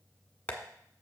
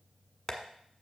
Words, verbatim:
(no speech)